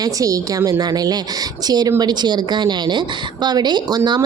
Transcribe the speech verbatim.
ചെയ്യിക്കാമെന്നാണ് അല്ലേ, ചേരുംപടി ചേർക്കാനാണ്. അപ്പോൾ അവിടെ ഒന്നാമത്